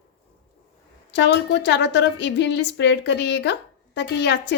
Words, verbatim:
चावल को चारों तरफ इवनली स्प्रेड करिएगा ताकि ये अच्छे